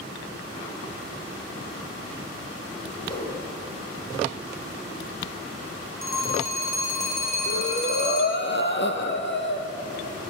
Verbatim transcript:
(no speech)